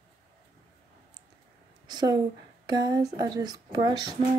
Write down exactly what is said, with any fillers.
So guys, I just brushed my